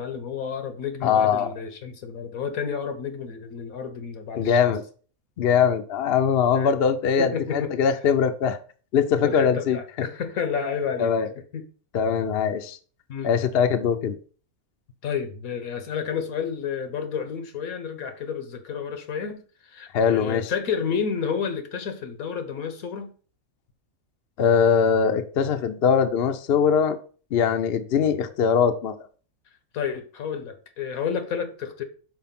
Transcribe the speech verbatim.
معلم، هو اقرب نجم بعد اه الشمس للارض، هو تاني اقرب نجم لل- للارض من بعد جامد الشمس. جامد يا عم، هو برضه قلت ايه اديك حته كده اختبرك فيها. لسه فاكر ولا الحته نسيت؟ بتاع لا عيب تمام عليك. تمام عايش. مم. عايش، انت عليك الدور كده. طيب آه، اسالك انا سؤال، آه، برضو علوم شويه، نرجع كده بالذاكره ورا شويه. حلو آه، ماشي. فاكر مين هو اللي اكتشف الدوره الدمويه الصغرى؟ آه، اكتشف الدورة الدموية الصغرى، يعني اديني اختيارات مثلا. طيب هقول لك، آه، هقول لك ثلاث